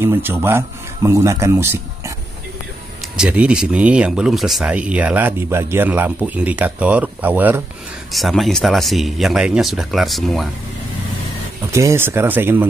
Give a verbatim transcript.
mencoba menggunakan musik. Jadi di sini yang belum selesai ialah di bagian lampu indikator, power, sama instalasi. Yang lainnya sudah kelar semua. Oke, sekarang saya ingin